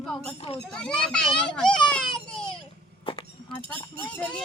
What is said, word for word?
बघ कसं होतं हातात